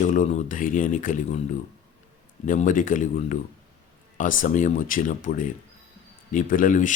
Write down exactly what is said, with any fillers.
విషయంలో నువ్వు ధైర్యాన్ని కలిగి ఉండు, నెమ్మది కలిగి ఉండు. ఆ సమయం వచ్చినప్పుడే నీ పిల్లల విషయం